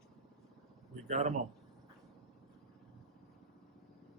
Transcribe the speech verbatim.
We got them all.